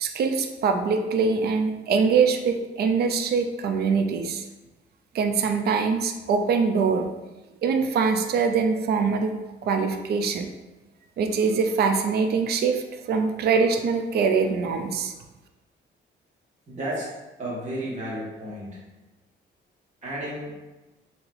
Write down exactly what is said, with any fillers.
skills publicly and engage with industry communities can sometimes open door even faster than formal qualification, which is a fascinating shift from traditional career norms. That's a very valid point. Adding